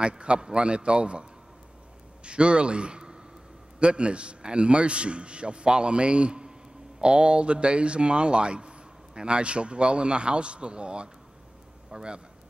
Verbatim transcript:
my cup runneth over. Surely goodness and mercy shall follow me all the days of my life, and I shall dwell in the house of the Lord forever.